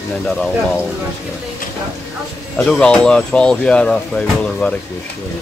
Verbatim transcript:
En daar allemaal. Dus, uh, dat is ook al twaalf uh, jaar vrijwillig werk. Dus, uh,